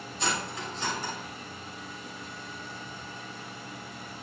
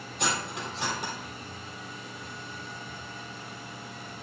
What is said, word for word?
(no speech)